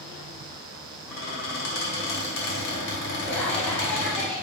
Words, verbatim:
(no speech)